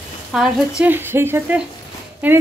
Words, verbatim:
আর হচ্ছে সেই সাথে